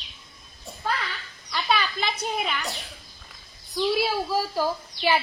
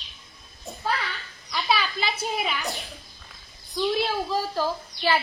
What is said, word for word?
पहा आता आपला चेहरा सूर्य उगवतो त्या